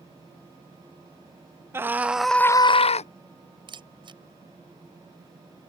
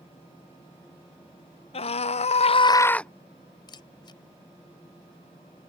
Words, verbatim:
Ah!